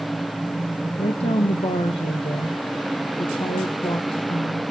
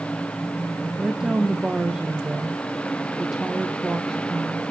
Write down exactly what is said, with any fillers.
Write down the bars, Annabelle. It's five o'clock now.